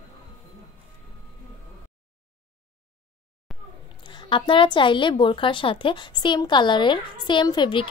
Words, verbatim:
আপনারা চাইলে বোরখার সাথে সেম কালারের সেম ফেব্রিক